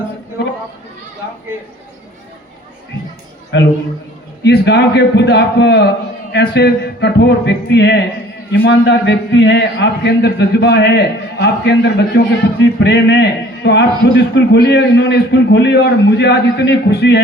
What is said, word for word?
Hello, इस गांव के खुद आप ऐसे कठोर व्यक्ति हैं, ईमानदार व्यक्ति हैं, आपके अंदर जज्बा है, आपके अंदर बच्चों के प्रति प्रेम है, तो आप खुद स्कूल खोलिए। इन्होंने स्कूल खोली और मुझे आज इतनी खुशी है।